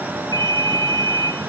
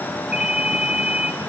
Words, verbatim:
(no speech)